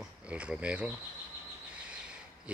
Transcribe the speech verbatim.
el romero.